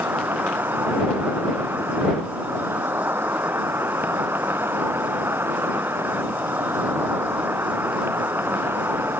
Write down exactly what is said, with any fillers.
(no speech)